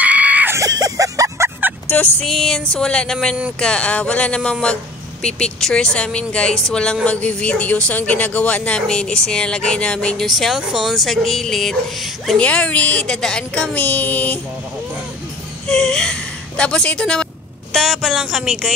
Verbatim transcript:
So since wala naman ka, uh, wala namang magpipicture sa amin guys, walang mag-video. So ang ginagawa namin is nilalagay namin yung cellphone sa gilid. Kunyari, dadaan kami. Tapos ito naman, ta pa lang kami guys.